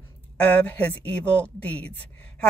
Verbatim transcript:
of his evil deeds.